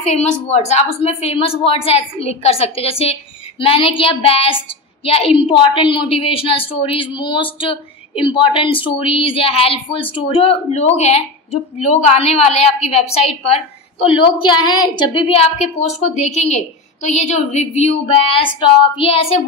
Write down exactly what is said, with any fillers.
Famous words, आप उसमें famous words लिख कर सकते हो, जैसे मैंने किया बेस्ट या important motivational stories, most important stories या हेल्पफुल स्टोरी। जो लोग हैं, जो लोग आने वाले हैं आपकी वेबसाइट पर, तो लोग क्या है, जब भी, भी आपके पोस्ट को देखेंगे तो ये जो रिव्यू, बेस्ट, टॉप, ये ऐसे